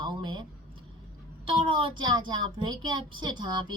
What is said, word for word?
အောင်မယ်တော်တော်ကြာကြာ break up ဖြစ်ထားပြီး